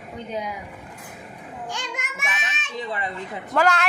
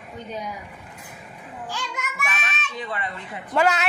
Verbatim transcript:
ওই দেখ এ বাবা বাবা শুয়ে গড়াগড়ি খাচ্ছে বলো